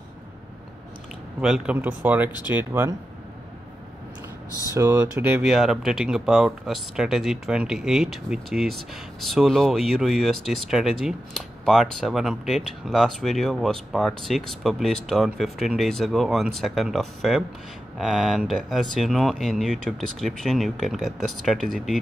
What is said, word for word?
Welcome to Forex Trade One. So today we are updating about a strategy twenty-eight, which is solo Euro U S D strategy part seven update. Last video was part six, published on fifteen days ago on second of February, and as you know, in YouTube description you can get the strategy details.